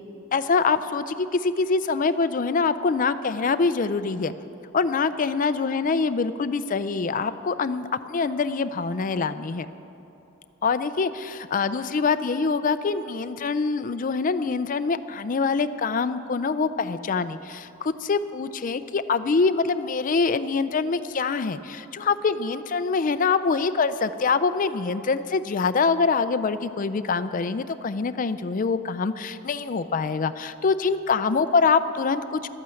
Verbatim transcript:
ऐसा आप सोचिए कि किसी-किसी समय पर जो है ना आपको ना कहना भी ज़रूरी है और ना कहना जो है ना ये बिल्कुल भी सही है। आपको अन अपने अंदर ये भावनाएँ लानी है। और देखिए अ, दूसरी बात यही होगा कि नियंत्रण जो है ना नियंत्रण में आने वाले काम को ना वो पहचाने। खुद से पूछे कि अभी मतलब मेरे नियंत्रण में क्या है? जो आपके नियंत्रण में है ना आप वही कर सकते हैं। आप अपने नियंत्रण से ज़्यादा अगर आगे बढ़ के कोई भी काम करेंगे तो कहीं न कहीं जो है वो काम नहीं हो पाएगा। तो जिन कामों पर आप तुरंत कुछ